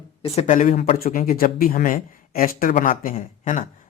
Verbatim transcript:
इससे पहले भी हम पढ़ चुके हैं कि जब भी हमें एस्टर बनाते हैं, है ना,